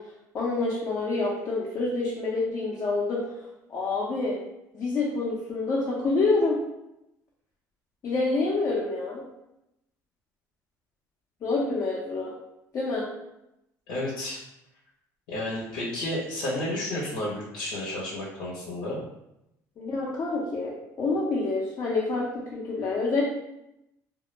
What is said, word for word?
Anlaşmaları yaptım, sözleşmeleri imzaladım. Abi vize konusunda takılıyorum. İlerleyemiyorum ya. Zor bir mevzu. Değil mi? Evet. Yani peki sen ne düşünüyorsun abi yurt dışında çalışmak konusunda? Ya kanki olabilir. Hani farklı kültürler. Özellikle